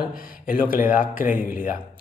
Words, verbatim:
es lo que le da credibilidad.